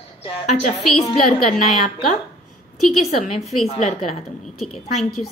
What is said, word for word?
अच्छा face blur करना है आपका, ठीक है सब मैं फेस ब्लर करा दूंगी, ठीक है थैंक यू।